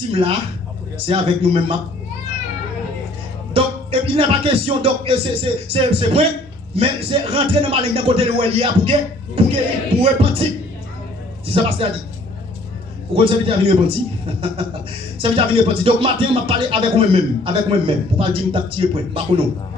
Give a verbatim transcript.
team là, c'est avec nous-mêmes. Donc, il n'y a pas question, donc c'est vrai, mais c'est rentrer dans ma ligne d'un côté de l'Ouélia pour que pour que pour repentir. Si ça passe à dire. Vous connaissez ça veut dire repentir. Ça veut dire repentir. Donc, matin, on m'a parlé avec moi-même, avec moi-même, pour pas dire que je suis un petit point. Pas